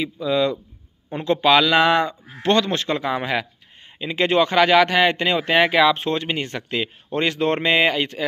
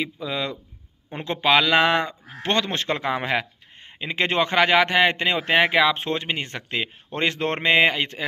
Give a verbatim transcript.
उनको पालना बहुत मुश्किल काम है। इनके जो अखराजात हैं इतने होते हैं कि आप सोच भी नहीं सकते। और इस दौर में